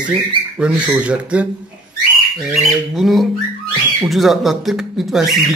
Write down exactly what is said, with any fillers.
ölmüş olacaktı. Ee, bunu ucuz atlattık. Lütfen siz